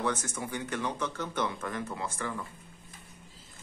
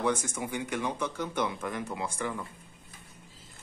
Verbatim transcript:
Agora vocês estão vendo que ele não tá cantando, tá vendo? Tô mostrando, ó.